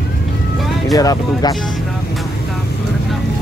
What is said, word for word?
Ini ada petugas.